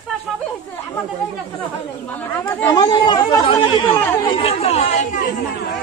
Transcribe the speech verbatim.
আমাদের